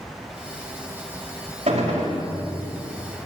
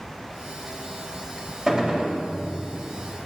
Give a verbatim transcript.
(no speech)